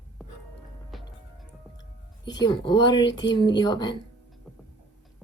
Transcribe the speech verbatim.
Vilken oerhörd tim jag ben.